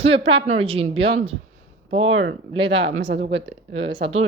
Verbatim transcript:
Kthye prap në origjinë Beyond, por leta me sa duket sa do